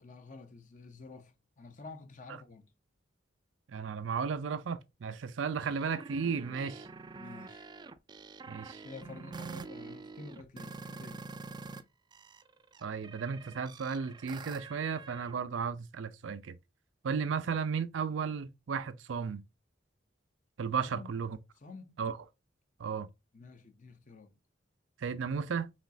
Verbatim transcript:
لا غلط، الز- الزرافة. أنا بصراحة ما كنتش عارفه برضه. يعني على معقولة زرافة؟ بس السؤال ده خلي بالك تقيل. ماشي. ماشي. ماشي. كده فرق نقطة نقطتين لغاية ليا ليا. طيب مادام انت سألت سؤال تقيل كده شوية، فأنا برضو عاوز أسألك سؤال كده. قول لي مثلا مين أول واحد صام في البشر كلهم؟ صم. اه. اه. ماشي اديني اختيارات. سيدنا موسى،